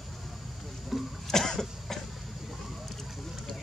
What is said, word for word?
(no speech)